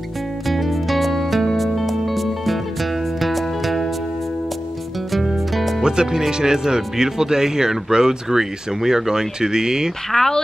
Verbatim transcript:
What's up, P Nation? It's a beautiful day here in Rhodes, Greece, and we are going to the Palace